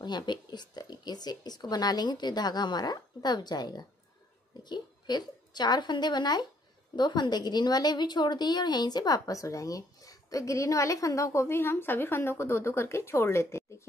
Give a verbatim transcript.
और यहाँ पे इस तरीके से इसको बना लेंगे तो ये धागा हमारा दब जाएगा। देखिए फिर चार फंदे बनाए, दो फंदे ग्रीन वाले भी छोड़ दिए और यहीं से वापस हो जाएंगे। तो ग्रीन वाले फंदों को भी हम सभी फंदों को दो दो करके छोड़ लेते हैं। देखिए